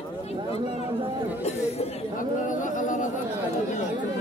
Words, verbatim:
Allah razı olsun.